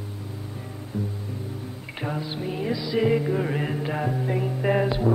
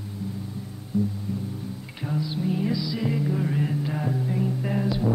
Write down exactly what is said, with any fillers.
Toss me a cigarette, I think there's one.